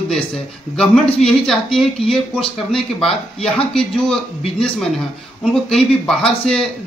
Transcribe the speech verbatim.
उद्देश्य है। गवर्नमेंट भी यही चाहती है कि ये कोर्स करने के बाद यहाँ के जो बिजनेसमैन हैं उनको कहीं भी बाहर से